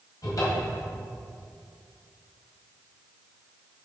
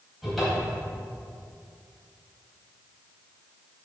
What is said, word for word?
(no speech)